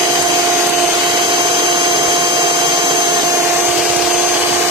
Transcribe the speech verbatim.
(no speech)